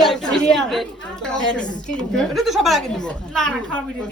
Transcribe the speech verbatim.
এটা তো সবার আগে দিব না না খাওয়া ভিডিও